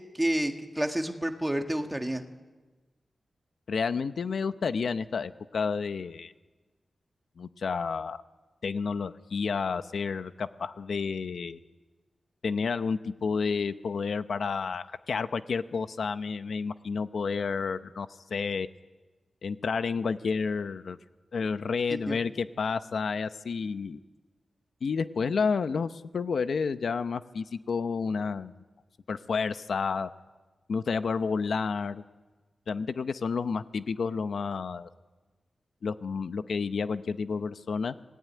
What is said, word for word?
¿Qué, qué clase de superpoder te gustaría? Realmente me gustaría en esta época de mucha tecnología ser capaz de tener algún tipo de poder para hackear cualquier cosa. Me, me imagino poder, no sé, entrar en cualquier eh, red, Sitio. ver qué pasa, y así. Y después la- los superpoderes ya más físicos, una super fuerza. Me gustaría poder volar. Realmente creo que son los más típicos, los más, los, lo que diría cualquier tipo de persona.